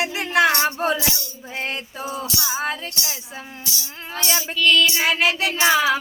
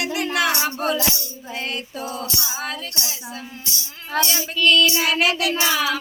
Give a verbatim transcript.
ना बोलबे तो हार कसम अब की ननद ना